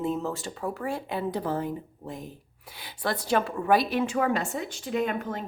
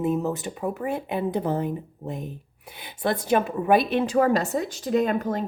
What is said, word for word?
the most appropriate and divine way. So let's jump right into our message. Today I'm pulling